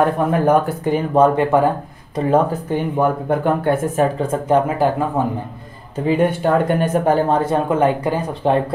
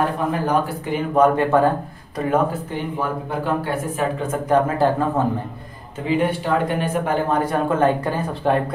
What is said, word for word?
हमारे फ़ोन में lock screen wallpaper है, तो लॉक स्क्रीन वॉलपेपर को हम कैसे सेट कर सकते हैं अपने टेक्नो फ़ोन में। तो वीडियो स्टार्ट करने से पहले हमारे चैनल को लाइक करें, सब्सक्राइब करें।